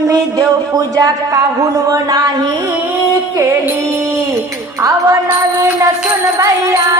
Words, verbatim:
मी देवपूजा काहून व नाही केली, अव नवीन सुनबाई